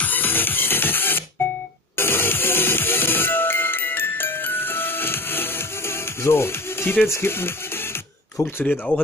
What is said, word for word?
So, Titel skippen funktioniert auch